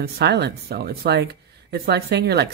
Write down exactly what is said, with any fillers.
in silence. So it's like, it's like saying you're like